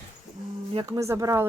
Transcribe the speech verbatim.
як ми забирали